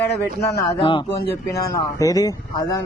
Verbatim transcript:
పెట్టినా అదే అని చెప్పినా ఏది అదే